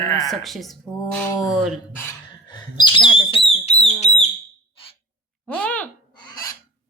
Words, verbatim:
successful झालं successful